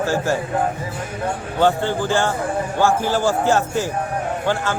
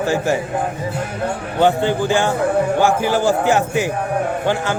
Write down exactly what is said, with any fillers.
वास्तविक उद्या वाखरीला वस्ती असते पण